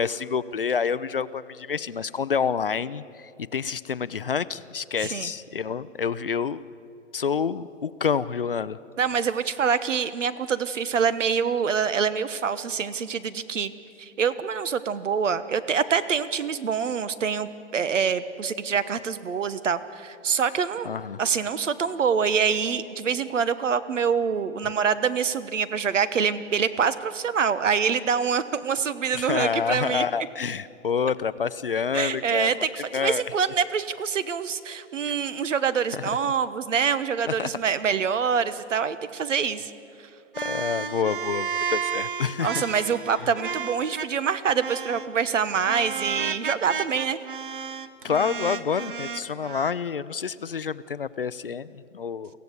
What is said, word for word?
é single player, aí eu me jogo pra me divertir. Mas quando é online e tem sistema de rank, esquece. Eu, eu, eu sou o cão jogando. Não, mas eu vou te falar que minha conta do FIFA, ela é meio, ela, ela é meio falsa, assim, no sentido de que eu, como eu não sou tão boa, eu te, até tenho times bons, tenho, é, é, consegui tirar cartas boas e tal. Só que eu não, uhum. assim, não sou tão boa. E aí, de vez em quando, eu coloco meu, o namorado da minha sobrinha pra jogar, que ele é, ele é quase profissional. Aí ele dá uma, uma subida no ranking pra mim. Pô, trapaceando. É, tem que, de vez em quando, né, pra gente conseguir uns, um, uns jogadores novos, né, uns jogadores me- melhores e tal. Aí tem que fazer isso. Ah, boa, boa, boa, tá certo. Nossa, mas o papo tá muito bom. A gente podia marcar depois pra conversar mais e jogar também, né? Claro, claro, bora, me adiciona lá. E eu não sei se você já me tem na P S N ou